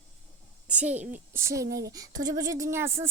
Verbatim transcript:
şey şey neydi? Toca Boca dünyasını